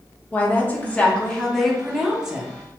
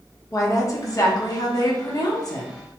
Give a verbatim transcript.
Why, that's exactly how they pronounce it.